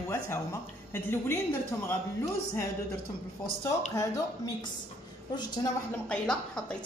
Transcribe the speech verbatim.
ها هما هاد الاولين درتهم غا باللوز، هادو درتهم بالفستق، هادو ميكس. وجدت هنا واحد المقيله حطيت